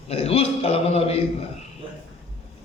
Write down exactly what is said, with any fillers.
Me gusta la mala vida.